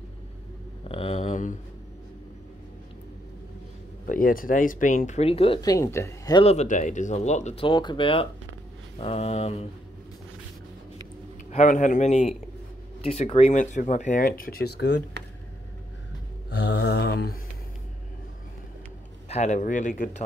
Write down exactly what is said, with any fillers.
Um, but yeah, today's been pretty good. Been a hell of a day. There's a lot to talk about. Um, haven't had many disagreements with my parents, which is good. Um, had a really good time.